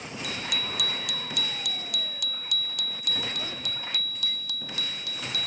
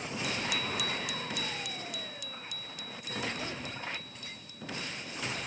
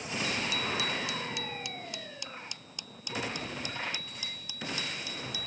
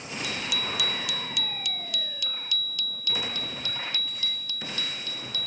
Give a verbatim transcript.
(no speech)